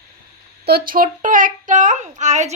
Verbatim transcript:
তো ছোট্ট একটা আয়োজন